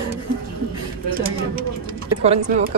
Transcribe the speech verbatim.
Koran ismi bakalım.